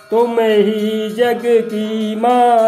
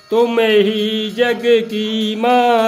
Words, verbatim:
तुम ही जग की माँ।